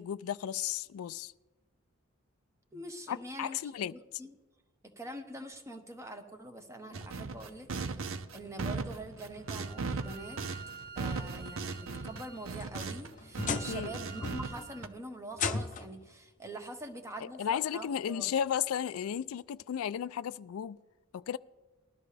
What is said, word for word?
الجروب ده خلاص باظ. مش عك- يعني عكس مش الولاد. الكلام ده مش منطبق على كله، بس انا احب اقول لك ان برضه هنرجع نرجع نقول البنات آه يعني بتكبر المواضيع قوي. مم. الشباب مهما حصل ما بينهم اللي هو خلاص يعني اللي حصل بيتعاتبوا انا في عايزه اقول لك وقتها ان إن وخلاص. شايفه اصلا ان انت ممكن تكوني قايله لهم حاجه في الجروب او كده،